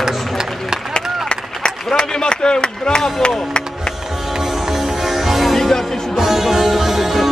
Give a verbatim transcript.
Brawie Mateusz, brawo! Idę jakieś udało.